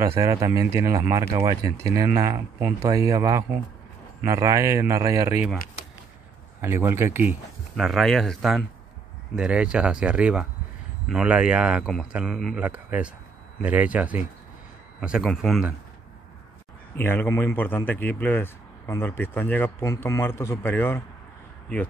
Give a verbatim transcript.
trasera también tiene las marcas, guachen. Tiene una punto ahí abajo, una raya y una raya arriba. Al igual que aquí, las rayas están derechas hacia arriba, no ladeadas como está en la cabeza, derecha así, no se confundan. Y algo muy importante aquí, plebes, cuando el pistón llega a punto muerto superior y